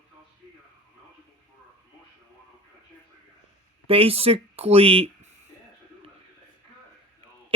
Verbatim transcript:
Basically,